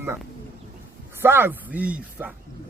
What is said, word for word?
sazisa